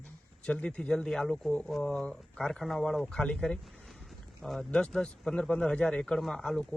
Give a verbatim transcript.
જલ્દીથી જલ્દી આ લોકો કારખાનાવાળાઓ ખાલી કરે. દસ દસ પંદર પંદર હજાર એકડમાં આ લોકો